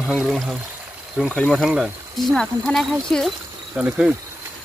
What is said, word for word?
हां रोंहां रोंखायो माथो आंलाय बिमा खोन्थानायखायसो जालायखो